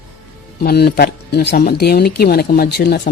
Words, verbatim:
మన దేవునికి మనకి మధ్య ఉన్న